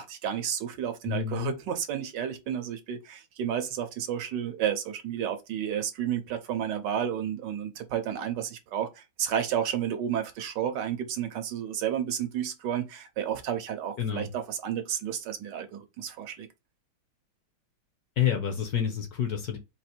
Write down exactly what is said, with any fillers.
achte ich gar nicht so viel auf den Mhm. Algorithmus, wenn ich ehrlich bin. Also, ich bin ich gehe meistens auf die Social äh, Social Media, auf die, äh, Streaming-Plattform meiner Wahl und und und tippe halt dann ein, was ich brauche. Es reicht ja auch schon, wenn du oben einfach das Genre eingibst und dann kannst du so selber ein bisschen durchscrollen, weil oft habe ich halt auch vielleicht Genau. auf was anderes Lust, als mir der Algorithmus vorschlägt. Ey, aber es ist wenigstens cool, dass du die